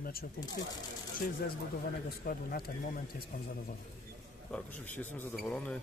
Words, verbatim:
Na trzy punkty. Czy ze zbudowanego składu na ten moment jest Pan zadowolony? Tak, oczywiście jestem zadowolony.